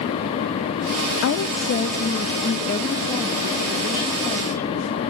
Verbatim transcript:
I would say to eat every day.